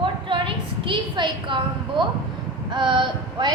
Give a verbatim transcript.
Photronics T five combo uh,